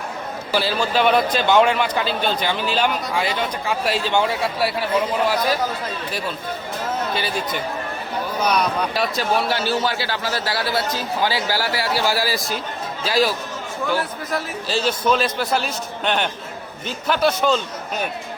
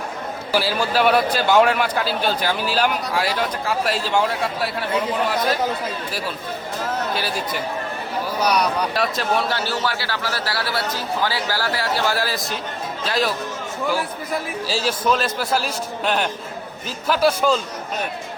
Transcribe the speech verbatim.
এর মধ্যে আবার হচ্ছে বাউরের মাছ কাটিং চলছে, আমি নিলাম। আর এটা হচ্ছে কাতলা, এই যে বাউরের কাতলা এখানে বড় বড় আছে, দেখুন কেটে দিচ্ছে। এটা হচ্ছে বনগাঁ নিউ মার্কেট, আপনাদের দেখাতে পাচ্ছি অনেক বেলাতে আজকে বাজারে এসেছি। যাই হোক, তো এই যে শোল স্পেশালিস্ট, হ্যাঁ বিখ্যাত শোল।